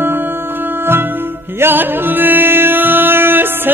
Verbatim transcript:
yanlış